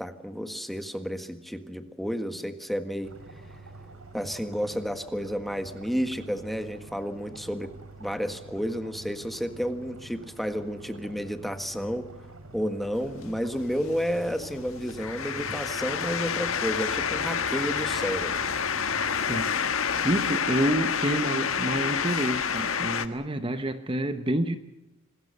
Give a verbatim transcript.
tá com você sobre esse tipo de coisa. Eu sei que você é meio assim, gosta das coisas mais místicas, né? A gente falou muito sobre várias coisas. Não sei se você tem algum tipo, faz algum tipo de meditação ou não, mas o meu não é assim, vamos dizer, é uma meditação, mas outra coisa, é tipo um hackeio do cérebro. Isso eu tenho maior interesse. Na verdade, é até bem difícil.